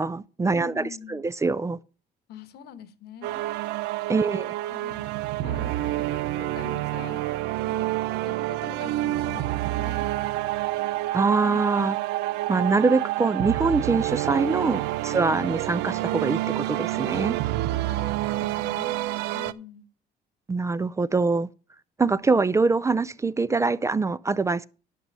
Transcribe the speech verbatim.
あ、悩んだりするんですよ。あ、そうなんですね。ええ。なるほど。なんか、やめた方がいいかもしれないですね。ああ、ま、なるべくこう日本人主催のツアーに参加した方がいいってことですね。そうですね。うん。なるほど。なんか今日は色々お話聞いていただいて、あの、アドバイス